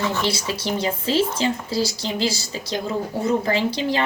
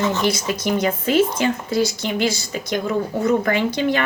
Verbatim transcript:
Більш такі м'ясисті, трішки більш такі грубенькі м'ясо.